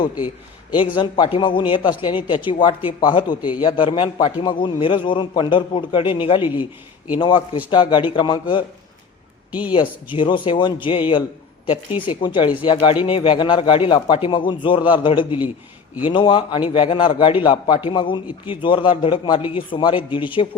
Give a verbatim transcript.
होते. एक जण पाठीमागून येत असल्याने त्याची वाट ते पाहत होते. या दरम्यान पाठीमागून मिरजवरून पंढरपूरकडे निघालेली इनोवा क्रिस्टा गाडी क्रमांक T S zero seven J L तेहतीस एकोणचाळीस या गाडीने वॅगनार गाडीला पाठीमागून जोरदार धडक दिली. इनोवा आणि वॅगनार गाडीला पाठीमागून इतकी जोरदार धडक मारली की सुमारे दीडशे फूट